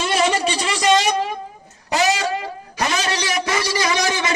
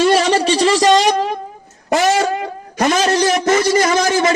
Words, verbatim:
अहमद किचलू साहब और हमारे लिए पूजनीय हमारी